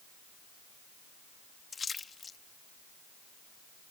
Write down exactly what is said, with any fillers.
(no speech)